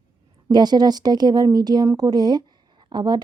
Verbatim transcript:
গ্যাসের আঁচটাকে এবার মিডিয়াম করে আবার